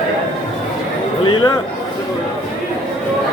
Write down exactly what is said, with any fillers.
Halile.